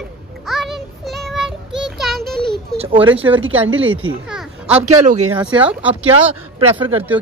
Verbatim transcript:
Orange flavour की candy ली थी। Orange flavour की कैंडी ली थी। हाँ। अब क्या लोगे यहाँ से? आप अब क्या प्रेफर करते हो